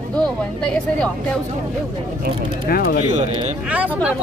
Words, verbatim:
हुँदो भने त यसरी हप्त्याउँछु भन्दै हुँदैन। कहाँ अगाडि